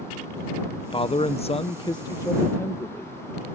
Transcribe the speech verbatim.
Father and son kissed each other tenderly.